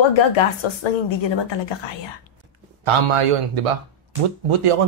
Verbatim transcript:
Huwag gagastos nang hindi niya naman talaga kaya. Tama yun, di ba? But, buti ako